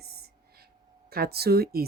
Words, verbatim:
Katu is